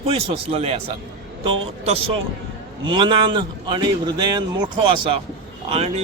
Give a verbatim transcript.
पयस वचलेले आसात. तो तसो मनान आनी हृदयान मोठो आसा आनी